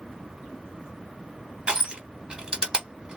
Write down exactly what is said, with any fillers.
(no speech)